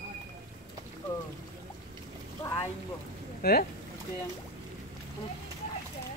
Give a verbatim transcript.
Ờ. Ba anh bộ. Ê?